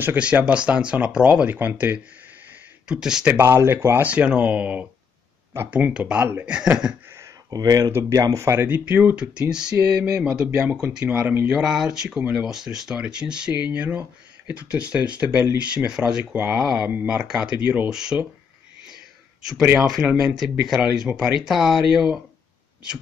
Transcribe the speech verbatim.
penso che sia abbastanza una prova di quante tutte ste balle qua siano appunto balle. Ovvero dobbiamo fare di più tutti insieme, ma dobbiamo continuare a migliorarci come le vostre storie ci insegnano, e tutte queste bellissime frasi qua marcate di rosso. Superiamo finalmente il bicameralismo paritario,